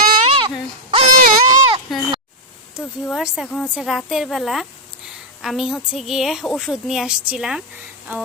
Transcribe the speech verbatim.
তো ভিউয়ার্স, এখন হচ্ছে রাতের বেলা, আমি হচ্ছে গিয়ে ওষুধ নিয়ে আসছিলাম।